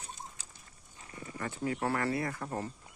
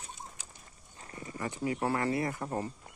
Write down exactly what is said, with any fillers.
อาจจะมีประมาณนี้ครับผม